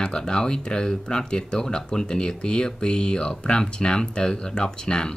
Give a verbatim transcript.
có đói từ plot tiệt tố đập phun tình địa kia vì ở pram chnám từ ở đọc chnám